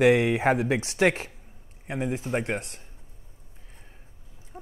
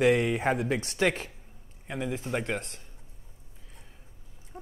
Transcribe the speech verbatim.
they had the big stick and they just did like this.